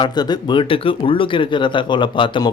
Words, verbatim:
அடுத்தது வீட்டுக்கு உள்ளுக்கு இருக்கிற தகவலை பார்த்தோம்